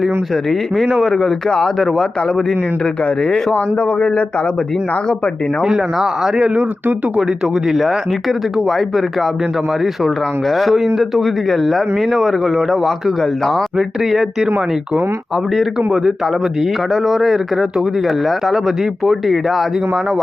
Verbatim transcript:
சரி மீனவர்களுக்கு ஆதரவா தளபதி நின்றுருக்காரு. சோ அந்த வகையில தளபதி நாகப்பட்டினம் இல்லனா அரியலூர் தூத்துக்குடி தொகுதியில நிக்கிறதுக்கு வாய்ப்பு இருக்கு அப்படின்ற மாதிரி சொல்றாங்க. சோ இந்த தொகுதிகள்ல மீனவர்களோட வாக்குகள் தான் வெற்றியை தீர்மானிக்கும். அப்படி இருக்கும்போது தளபதி கடலோர இருக்கிற தொகுதிகள்ல தளபதி போட்டியிட அதிகமான